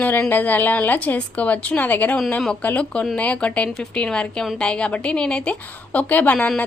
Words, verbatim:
రెండు డజన్ల అలా చేసుకోవచ్చు. నా దగ్గర ఉన్న మొక్కలు కొన్ని ఒక టెన్ ఫిఫ్టీన్ వరకే ఉంటాయి కాబట్టి నేనైతే ఒకే బనానా